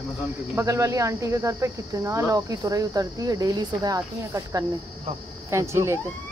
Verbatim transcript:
बगल वाली आंटी के घर पे कितना लौकी तुरई उतरती है, डेली सुबह आती है कट करने कैंची लेके।